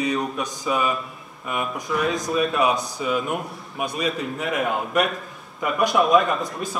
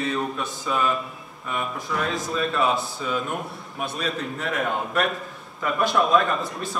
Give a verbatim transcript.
kas pašreiz liekas nu, mazliet nereāli. Bet tā pašā laikā tas pavisam